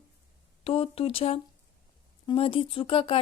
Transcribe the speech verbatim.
तो तुझ्या मध्ये चुका काढ